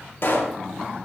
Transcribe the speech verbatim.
(no speech)